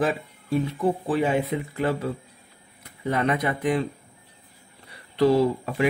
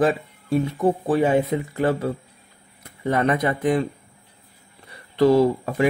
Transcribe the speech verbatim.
अगर इनको कोई आई एस एल क्लब लाना चाहते हैं तो अपने